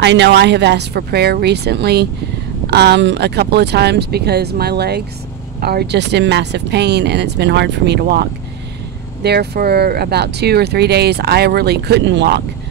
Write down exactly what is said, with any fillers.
I know I have asked for prayer recently um, a couple of times because my legs are just in massive pain and it's been hard for me to walk. There for about two or three days I really couldn't walk.